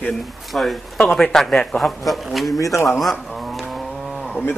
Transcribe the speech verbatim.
เห็นใส่ต้องเอาไปตากแดดก่อนครับครับผมมีตั้งหลังครับอ๋อผมมี